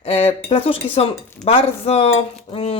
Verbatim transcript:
Placuszki są bardzo